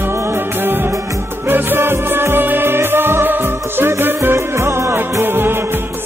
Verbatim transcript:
प्रसन्न